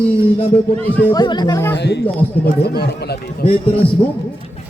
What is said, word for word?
Number forty-seven, grabe, lost naman doon. Veterans move.